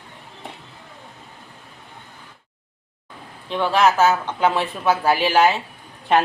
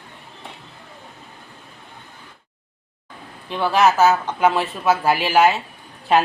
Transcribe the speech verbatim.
हे बघा आता आपला मैसूर पाक झालेला आहे.